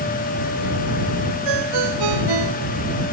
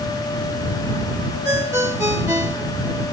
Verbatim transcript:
(no speech)